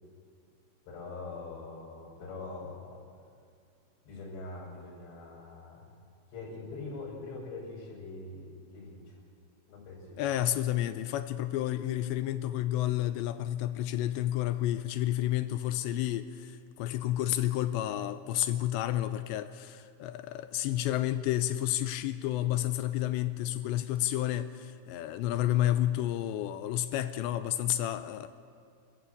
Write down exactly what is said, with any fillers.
però, però bisogna, bisogna... chi è il primo, il primo che reagisce li, li vince, non pensi? Eh, assolutamente, infatti proprio in riferimento col gol della partita precedente ancora qui, facevi riferimento, forse lì qualche concorso di colpa posso imputarmelo perché eh, sinceramente se fossi uscito abbastanza rapidamente su quella situazione eh, non avrebbe mai avuto lo specchio, no? Abbastanza